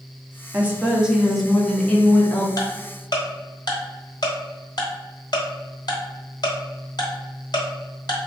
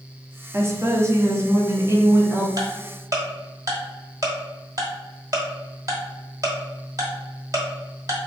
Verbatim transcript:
I suppose he knows more than anyone else.